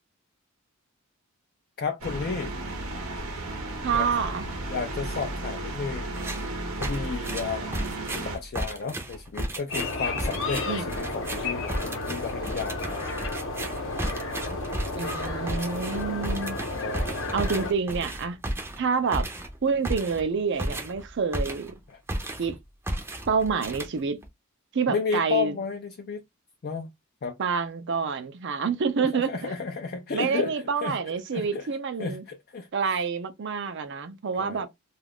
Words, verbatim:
ครับคุณลี่ค่อยากะอยากจะสอบถามนิดนึงพอดีอ่าปรัชญาเนาะในชีวิตก็คือความสำเร็จในชีวิตของคุณมีบางอย่างเอาจริงๆเนี่ยอะถ้าแบบพูดจริงๆเลยลี่อะยังไม่เคยคิดเป้าหมายในชีวิตที่แบบไม่มีไกลเป้าหมายในชีวิตเนาะครับ ปางก่อนค่ะไม่ได้มีเป้าหมายในชีวิตที่มันไกลมากๆอะนะเพราะว่าแบบ